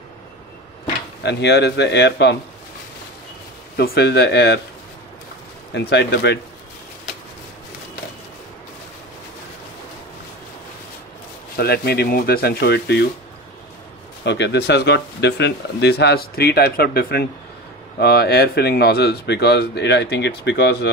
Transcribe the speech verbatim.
And here is the air pump to fill the air inside the bed. So let me remove this and show it to you. Okay, this has got different, this has three types of different uh, air filling nozzles, because it, I think it's because uh,